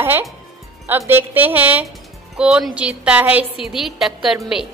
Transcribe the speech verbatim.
है। अब देखते हैं कौन जीतता है इस सीधी टक्कर में।